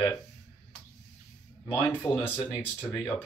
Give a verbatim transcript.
mindfulness that needs to be applied.